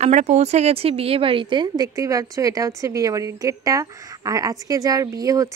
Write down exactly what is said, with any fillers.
আমরা পৌঁছে গেছি বিয়ে বাড়িতে। দেখতেই পাচ্ছ এটা হচ্ছে বিয়ে বাড়ির গেটটা। আর আজকে যার বিয়ে হচ্ছে